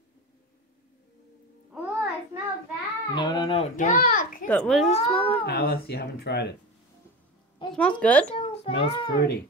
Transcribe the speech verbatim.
Oh, it smells bad. No, no, no. Don't. Yuck, but what does it smell like? Alice, you haven't tried it. It smells good. So it smells fruity.